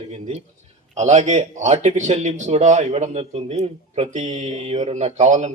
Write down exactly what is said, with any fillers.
జరిగింది. అలాగే artificial limbs కూడా ఇవ్వడం జరుగుతుంది. ప్రతి ఎవరన్నా కావాలన్న